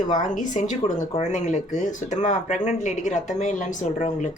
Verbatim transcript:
வாங்கி செஞ்சு கொடுங்க குழந்தைங்களுக்கு. சுத்தமாக ப்ரெக்னென்ட் லேடிக்கு ரத்தமே இல்லைன்னு சொல்கிறவங்களுக்கு